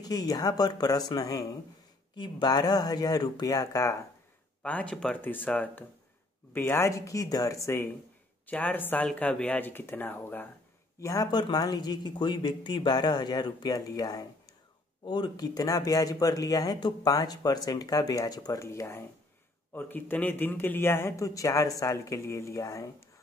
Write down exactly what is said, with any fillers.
देखिए यहाँ पर प्रश्न है कि बारह हजार रुपया का पाँच प्रतिशत ब्याज की दर से चार साल का ब्याज कितना होगा। यहाँ पर मान लीजिए कि कोई व्यक्ति बारह हजार रुपया लिया है और कितना ब्याज पर लिया है, तो पाँच परसेंट का ब्याज पर लिया है और कितने दिन के लिया है, तो चार साल के लिए लिया है।